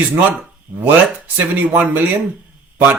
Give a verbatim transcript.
He's not worth seventy-one million, but